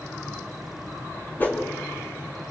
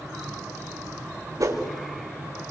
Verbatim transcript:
(no speech)